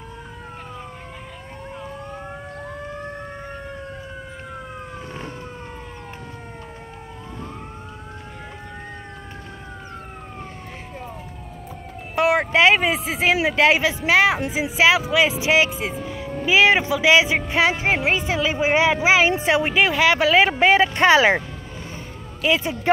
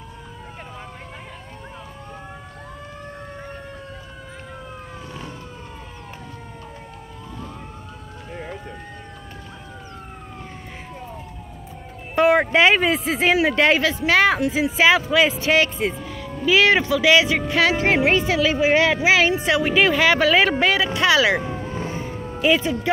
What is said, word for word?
Fort Davis is in the Davis Mountains in southwest Texas. Beautiful desert country, and recently we've had rain, so we do have a little bit of color. It's a